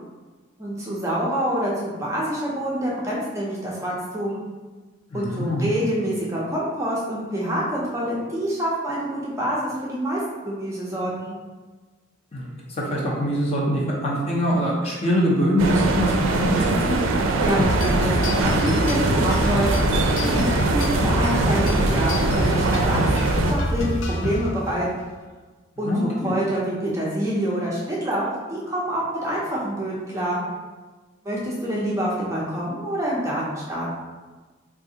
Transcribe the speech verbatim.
Und zu saurer oder zu basischer Boden, der bremst nämlich das Wachstum. Und so Mhm. regelmäßiger Kompost und pH-Kontrolle, die schaffen eine gute Basis für die meisten Gemüsesorten. Mhm. Gibt es da vielleicht auch Gemüsesorten, die für Anfänger oder schwierige Böden besonders geeignet sind? Ja, das gibt es. Petersilien, Brockwurst, die sind vor allem bei gutjahresfreundlicher Lachs will Probleme bereiten. Und Ja, so okay. Kräuter wie Petersilie oder Schnittlauch, die kommen auch mit einfachen Böden klar. Möchtest du denn lieber auf dem Balkon oder im Garten starten?